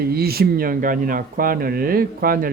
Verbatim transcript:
이십 년간이나 관을 관을